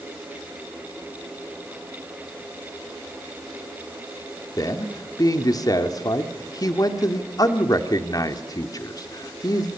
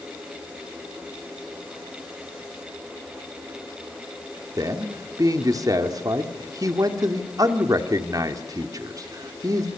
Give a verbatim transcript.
Then, being dissatisfied, he went to the unrecognized teachers. These